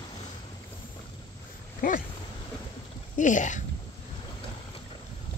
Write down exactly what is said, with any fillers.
Come on. Yeah.